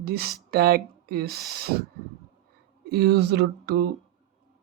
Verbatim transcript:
This tag is used to